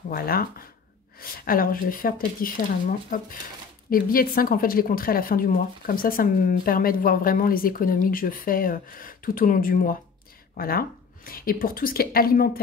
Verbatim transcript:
Voilà. Alors, je vais faire peut-être différemment. Hop. Les billets de cinq, en fait, je les compterai à la fin du mois. Comme ça, ça me permet de voir vraiment les économies que je fais euh, tout au long du mois. Voilà. Et pour tout ce qui est alimentaire,